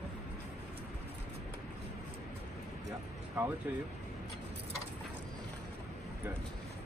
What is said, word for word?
Yeah, college, are you? Good.